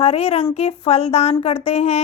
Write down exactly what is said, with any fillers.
हरे रंग के फल दान करते हैं।